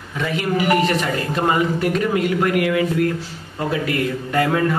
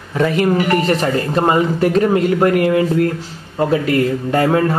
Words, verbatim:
రహీం తీసేసాడు. ఇంకా మన దగ్గర మిగిలిపోయిన ఏమేంటివి, ఒకటి డైమండ్